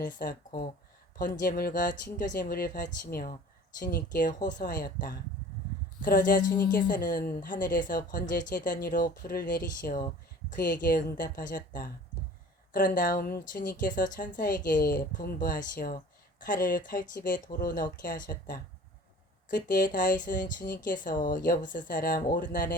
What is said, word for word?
쌓고 번제물과 친교제물을 바치며 주님께 호소하였다. 그러자 주님께서는 하늘에서 번제 제단 위로 불을 내리시어 그에게 응답하셨다. 그런 다음 주님께서 천사에게 분부하시어 칼을 칼집에 도로 넣게 하셨다. 그때 다윗은 주님께서 여부스 사람 오르난의